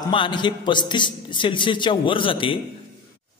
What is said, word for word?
तापमान हे पस्तीस सेल्सिअसच्या वर जाते